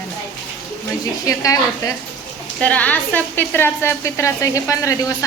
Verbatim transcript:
म्हणजे हे काय होतं तर असं पित्राचं पित्राचं हे पंधरा दिवस